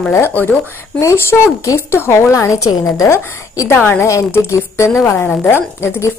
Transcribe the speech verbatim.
നമ്മള് ഒരു Meesho gift whole ആണ് ചെയ്യുന്നത്. ഇതാണ് എന്റെ ഗിഫ്റ്റ് എന്ന് പറയുന്നത്. ഇത് ഗിഫ്റ്റ്